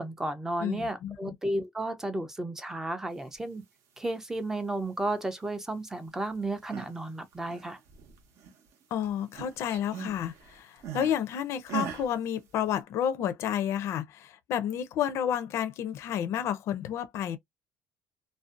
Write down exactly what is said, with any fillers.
ส่วนก่อนนออืนเนี่ย โปรม ตีนก็จะดูดซึมช้าค่ะ อย่างเช่น เคซีนในนมก็จะช่วยซ่อมแซมกล้ามเนื้อขณะนอนหลับได้ค่ะ อ๋อ เข้าใจแล้วค่ะ แล้วอย่างถ้าในครอบครัวมีประวัติโรคหัวใจอะค่ะ แบบนี้ควรระวังการกินไข่มากกว่าคนทั่วไป